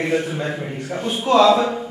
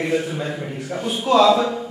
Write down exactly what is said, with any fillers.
agriculture mathematics का, उसको आप